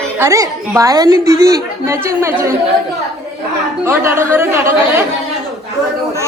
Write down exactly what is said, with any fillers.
अरे बाय आणि दीदी मॅचिंग मॅचिंग. हो टाटा करा टाटा करा.